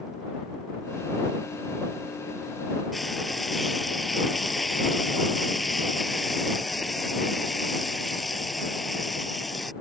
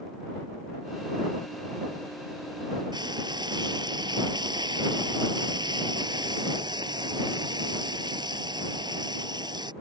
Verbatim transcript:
(no speech)